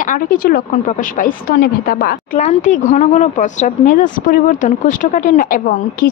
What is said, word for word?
আরও কিছু লক্ষণ প্রকাশ পায় স্তনে ব্যথা বা ক্লান্তি, ঘন ঘন প্রস্রাব, মেজাজ পরিবর্তন, কোষ্ঠকাঠিন্য এবং